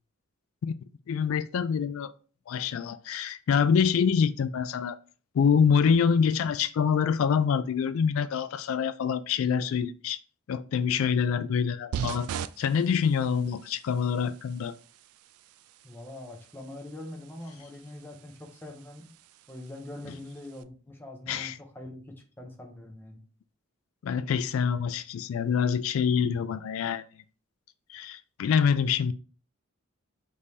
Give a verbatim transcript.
iki bin beşten beri mi? Maşallah. Ya bir de şey diyecektim ben sana. Bu Mourinho'nun geçen açıklamaları falan vardı, gördüm. Yine Galatasaray'a falan bir şeyler söylemiş. Yok demiş, öyleler böyleler falan. Sen ne düşünüyorsun onun açıklamaları hakkında? Valla açıklamaları görmedim ama Mourinho'yu zaten çok sevmem. O yüzden görmediğim de iyi olmuş. Ağzından onun çok hayırlı bir şey çıkacağını sanmıyorum yani. Ben de pek sevmem açıkçası ya. Birazcık şey geliyor bana yani. Bilemedim şimdi.